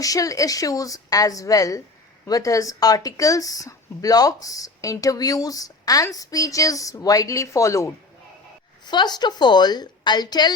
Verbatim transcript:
social issues as well with his articles, blogs, interviews and speeches widely followed. First of all, I'll tell